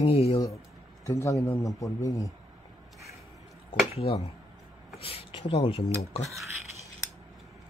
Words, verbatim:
이 된장에 넣는 볼뱅이, 고추장, 초장을 좀 넣을까?